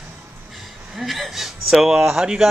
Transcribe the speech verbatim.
So uh, how do you guys